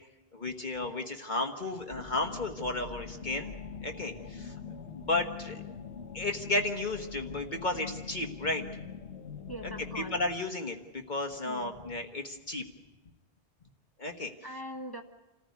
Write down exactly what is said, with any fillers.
which uh, which is harmful harmful for our skin. Okay, but it's getting used b- because it's cheap, right? Yes, Okay, of course. people are using it because uh, Yes. it's cheap. Okay. And